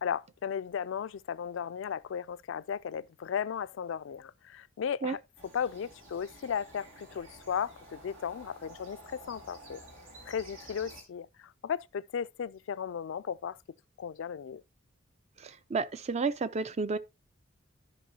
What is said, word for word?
Alors, bien évidemment, juste avant de dormir, la cohérence cardiaque, elle aide vraiment à s'endormir, hein. Mais il Mmh. faut pas oublier que tu peux aussi la faire plus tôt le soir pour te détendre après une journée stressante, hein. C'est très utile aussi. En fait, tu peux tester différents moments pour voir ce qui te convient le mieux. Bah, c'est vrai que ça peut être une bonne